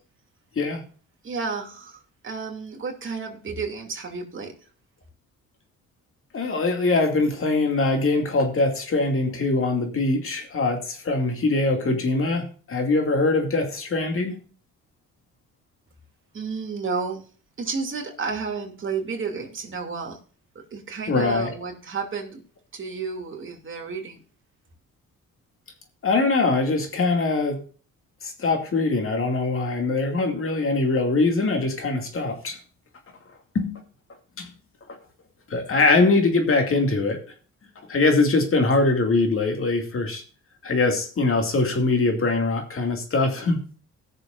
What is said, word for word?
Yeah. Yeah. Um, what kind of video games have you played? Uh, lately, I've been playing a game called Death Stranding two on the beach. Uh, it's from Hideo Kojima. Have you ever heard of Death Stranding? Mm, no. It's just that I haven't played video games in a while. Kind of Right. what happened to you with the reading. I don't know. I just kind of stopped reading. I don't know why. And there wasn't really any real reason. I just kind of stopped. But I, I need to get back into it. I guess it's just been harder to read lately for, I guess, you know, social media brain rot kind of stuff.